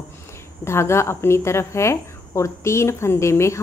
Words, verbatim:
धागा अपनी तरफ है और तीन फंदे में हम